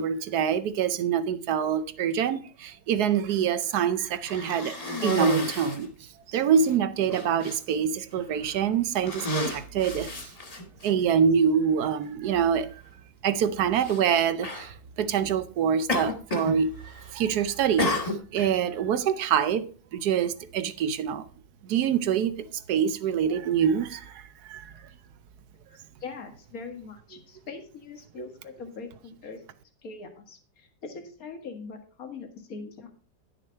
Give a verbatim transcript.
work today because nothing felt urgent. Even the uh, science section had a mellow tone. There was an update about space exploration. Scientists detected a, uh new, um, you know, exoplanet with potential for stu- for future study. It wasn't hype, just educational. Do you enjoy space related news? Yes, very much. Space news feels like a break from Earth's chaos. It's exciting but calming at the same time.